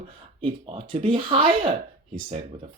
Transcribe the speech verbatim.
It ought to be higher, he said with a